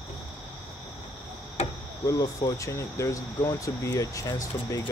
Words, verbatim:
Wheel of Fortune, there's going to be a chance for big